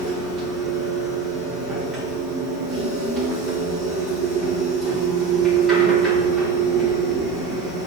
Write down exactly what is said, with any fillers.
(no speech)